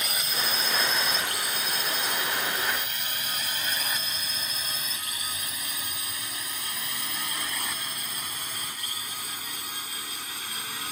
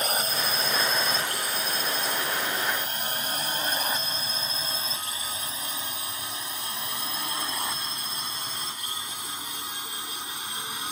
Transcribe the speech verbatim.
(no speech)